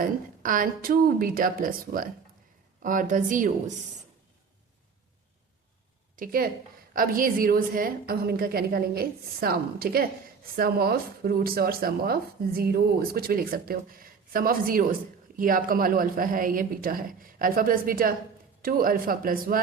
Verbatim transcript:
and two beta plus one और the zeros. ठीक है, अब ये zeros है, अब हम इनका क्या निकालेंगे, sum. ठीक है, sum of roots और sum of zeros, कुछ भी लिख सकते हो. sum of zeros, ये आपका मान लो अल्फा है, ये बीटा है. Alpha plus beta two alpha plus one